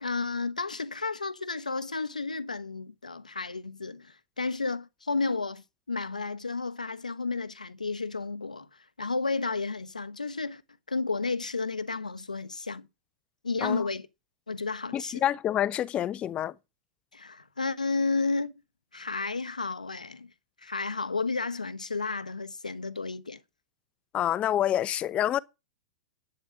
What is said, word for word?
嗯、呃当时看上去的时候像是日本的牌子，但是后面我买回来之后发现后面的产地是中国，然后味道也很像，就是跟国内吃的那个蛋黄酥很像，一样的哦，味道，我觉得好你比较吃。喜欢吃甜品吗？嗯，还好哎，还好，我比较喜欢吃辣的和咸的多一点。啊，那我也是。然后